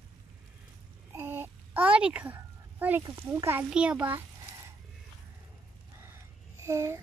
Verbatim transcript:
और एक और एक मुँह काट दिया बाहर।